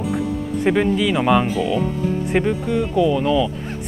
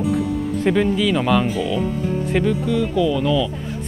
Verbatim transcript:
セブンディー のマンゴー、セブ空港の